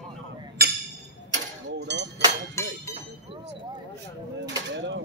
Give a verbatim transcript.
Hold up. Okay. Head up.